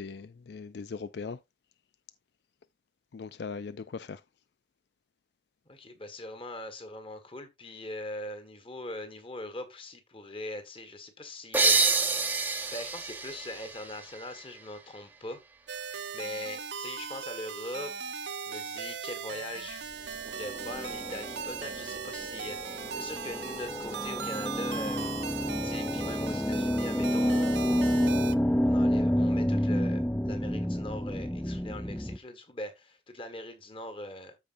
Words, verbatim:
des, des- des Européens. Donc il y a, il y a de quoi faire. Ok, bah c'est vraiment, euh, c'est vraiment cool. Puis euh, niveau, euh, niveau Europe aussi, pourrait, euh, tu sais, je sais pas si. euh, ben, je pense que c'est plus euh, international, ça je me trompe pas. Mais, tu sais, je pense à l'Europe, je me dis quel voyage je pourrais faire, l'Italie, peut-être, je sais pas si. euh, C'est sûr que nous, de notre côté au Canada, euh, tu sais, puis même aux États-Unis, admettons, on enlève, on met toute le- l'Amérique du Nord, euh, excluant le Mexique, là, du coup, ben, toute l'Amérique du Nord. euh,